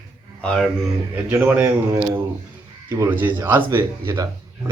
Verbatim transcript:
আর এর জন্য মানে কী বলবো যে আসবে যেটা